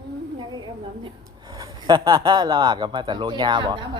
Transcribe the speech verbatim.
อยากให้อาบน้ำเนี่ยเราอาบกันมาแต่โลกยาบ่